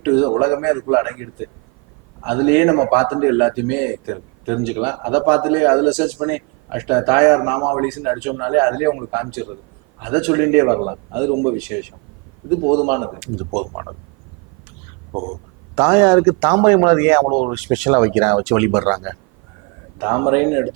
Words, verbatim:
உலகமே அதுக்குள்ள அடங்கிடுது. அதுலயே நம்ம பார்த்துட்டு எல்லாத்தையுமே தெ தெரிஞ்சுக்கலாம். அதை பார்த்துலே அதில் சர்ச் பண்ணி அஷ்ட தாயார் நாமாவளின்னு அடிச்சோம்னாலே அதுலேயே உங்களுக்கு காமிச்சிடுறது. அதை சொல்லிகிட்டே வரலாம். அது ரொம்ப விசேஷம். இது போதுமானது. இது போதுமானது. ஓ, தாயாருக்கு தாமரை மலர் ஏன் அவ்வளோ ஒரு ஸ்பெஷலாக வைக்கிறா வச்சு வழிபடுறாங்க? தாமரைன்னு எடுத்து